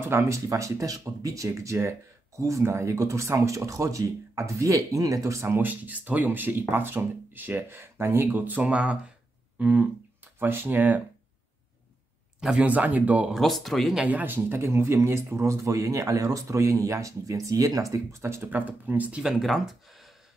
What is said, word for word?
tu na myśli właśnie też odbicie, gdzie główna jego tożsamość odchodzi, a dwie inne tożsamości stoją się i patrzą się na niego, co ma mm, właśnie nawiązanie do rozstrojenia jaźni. Tak jak mówiłem, nie jest tu rozdwojenie, ale rozstrojenie jaźni, więc jedna z tych postaci to prawdopodobnie Steven Grant